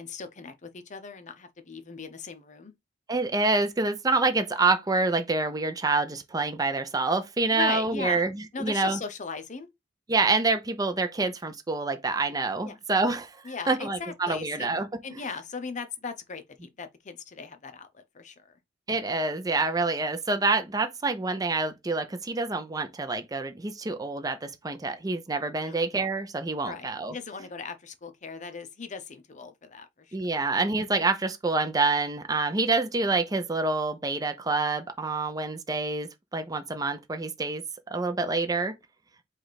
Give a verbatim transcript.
and still connect with each other and not have to be even be in the same room. It is, 'cause it's not like it's awkward, like they're a weird child just playing by theirself, you Right, know, yeah. where, No, they're you still know socializing. Yeah, and they're people they're kids from school, like, that I know, Yeah. so, Yeah, like, it's not a exactly, so weirdo. and yeah, so, I mean, that's that's great that he that the kids today have that outlet for sure. It is, yeah, it really is, so that that's, like, one thing I do like 'cause he doesn't want to, like, go to he's too old at this point to he's never been in daycare, so he won't Right, he go. doesn't wanna go to after school care, that is he does seem too old for that, for sure. Yeah, and he's like, "After school, I'm done." Um, he does do, like, his little beta club on Wednesdays, like, once a month where he stays a little bit later.